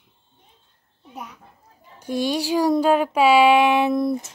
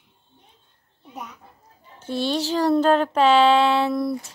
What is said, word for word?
কি সুন্দর প্যান্ট।